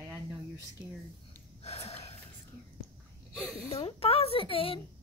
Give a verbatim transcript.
I know you're scared. It's okay to be scared. Don't pause it in.